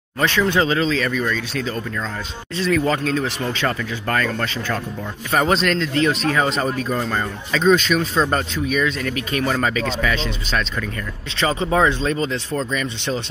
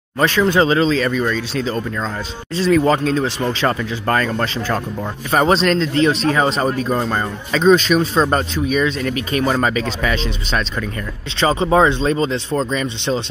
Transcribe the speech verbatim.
Mushrooms are literally everywhere, you just need to open your eyes. This is me walking into a smoke shop and just buying a mushroom chocolate bar. If I wasn't in the D O C house, I would be growing my own. I grew shrooms for about two years and it became one of my biggest passions besides cutting hair. This chocolate bar is labeled as four grams of psilocybin.